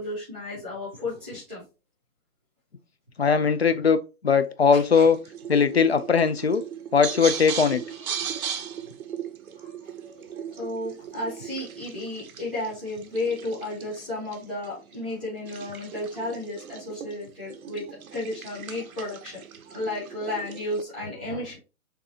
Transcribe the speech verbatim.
Revolutionize our food system. I am intrigued but also a little apprehensive. What's your take on it? So I see it, it as a way to address some of the major environmental challenges associated with traditional meat production, like land use and emission.